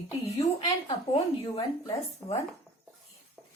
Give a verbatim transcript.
un upon un plus one.